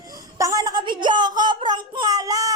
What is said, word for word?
Tanga, naka-video ako, prank nga lang.